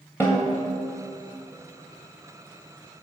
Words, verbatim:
(no speech)